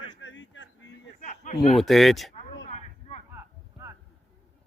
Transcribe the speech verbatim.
Мутить.